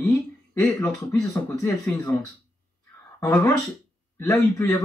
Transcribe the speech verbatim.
et l'entreprise de son côté, elle fait une vente. En revanche, là où il peut y avoir